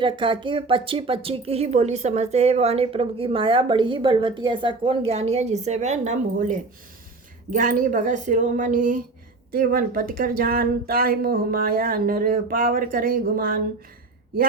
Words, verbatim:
रखा कि पक्षी पक्षी की ही बोली समझते हैं। वाणी प्रभु की माया बड़ी ही बलवती है, ऐसा कौन ज्ञानी है जिससे वह न मोह ले। ज्ञानी भगत शिरोमणि तिरुवन पति कर जान, ताहि मोह माया नर पावर करें गुमान।